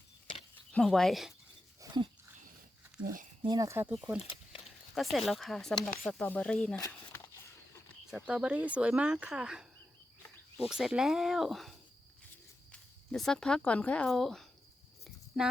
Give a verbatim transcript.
มาไว้นี่นี่นะคะทุกคนก็เสร็จแล้วค่ะสำหรับสตรอเบอรี่นะสตรอเบอรี่สวยมากค่ะปลูกเสร็จแล้วเดี๋ยวสักพักก่อนค่อยเอาน้